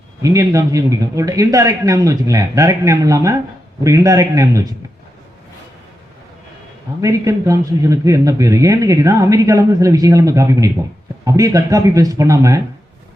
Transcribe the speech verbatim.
Indian communist பிடிக்கும். ஒரு indirect நேம்னு வச்சுக்கலேன், direct name இல்லாமல் ஒரு இன்டைரக்ட் நேம்னு வச்சுக்கோங்க. அமெரிக்கன் கான்ஸ்டியூஷனுக்கு என்ன பேர்? ஏன்னு கேட்டீங்கன்னா அமெரிக்காவிலேருந்து சில விஷயங்கள் நம்ம காப்பி பண்ணியிருக்கோம். அப்படியே கட் காப்பி பேஸ்ட் பண்ணாமல்